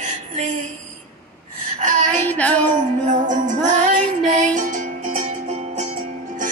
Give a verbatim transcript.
I don't know my name.